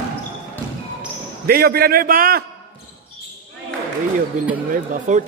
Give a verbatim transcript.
Deo Villanueva! Deo Villanueva, fourth.